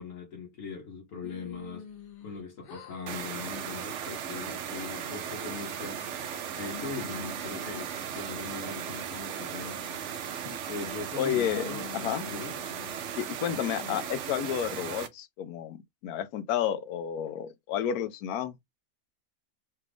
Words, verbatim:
van a tener que lidiar con sus problemas, mm. con lo que está pasando, ¿no? Oye, ajá. Y, y cuéntame, ¿has hecho algo de robots como me habías contado o, o algo relacionado?